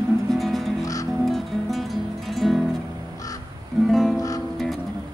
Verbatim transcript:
(no speech)